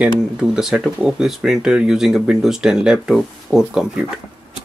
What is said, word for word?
can do the setup of this printer using a Windows ten laptop or computer.